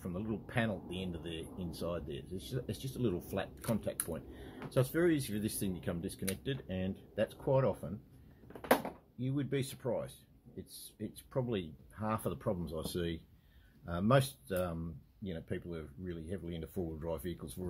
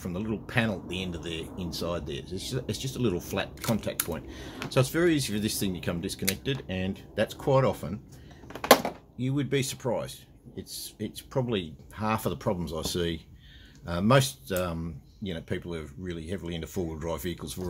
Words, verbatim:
from the little panel at the end of the inside there. It's just, it's just a little flat contact point. So it's very easy for this thing to become disconnected, and that's quite often, you would be surprised. It's it's probably half of the problems I see. Uh, most um, you know, people who are really heavily into four-wheel drive vehicles will